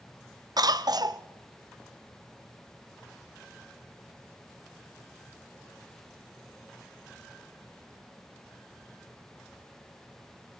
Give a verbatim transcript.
(no speech)